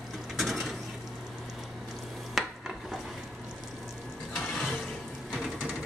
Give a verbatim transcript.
(no speech)